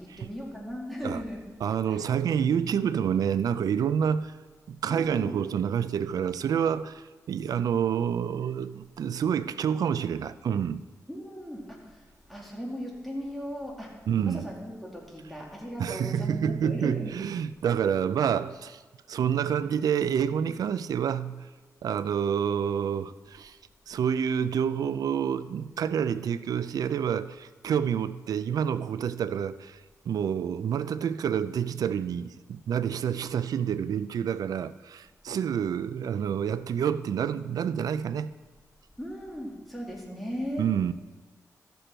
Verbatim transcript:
行ってみようかな。あ、あの、最近 YouTube でもね、なんかいろんな海外の放送流してるから、それは、いあの、すごい貴重かもしれない。うん。うん、あ、あ、それも言ってみよう。あ、マサさうん。んにいいこと聞いた。ありがとうございます。だからまあ、そんな感じで英語に関しては、あの、そういう情報を彼らに提供してやれば、興味を持って、今の子たちだから、もう生まれた時からデジタルに慣れ親親しんでる連中だから、すぐあのやってみようってなる、なるんじゃないかね。うん、そうですね。うん。